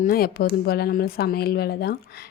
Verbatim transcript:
எப்போதும் போல் நம்மள சமையல் வேலை தான்.